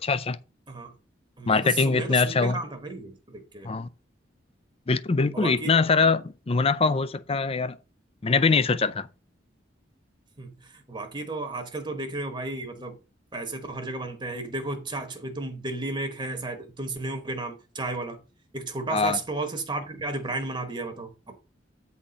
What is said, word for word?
अच्छा अच्छा मार्केटिंग इतने अच्छा हो। था भाई इसको देख के। हाँ बिल्कुल बिल्कुल, और इतना बाकी सारा मुनाफा हो सकता है यार, मैंने भी नहीं सोचा था। हम्म, बाकी तो आजकल तो देख रहे हो भाई, मतलब पैसे तो हर जगह बनते हैं। एक देखो चा, च- तुम दिल्ली में एक है, शायद तुम सुने होगे नाम, चाय वाला। एक छोटा सा हाँ स्टॉल से स्टार्ट करके आज ब्रांड बना दिया है, बताओ अब।